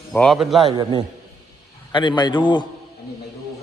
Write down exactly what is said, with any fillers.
บอกว่าเป็นไร่แบบนี้อันนี้ไม่ดูอันนี้ไม่ดู